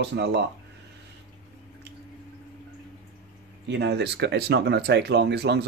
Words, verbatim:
wasn't a lot. You know, it's, it's not going to take long as long as